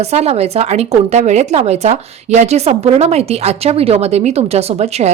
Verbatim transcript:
कसा लावायचा आणि कोणत्या वेळेत लावायचा याची संपूर्ण माहिती आजच्या व्हिडिओमध्ये मी तुमच्यासोबत शेअर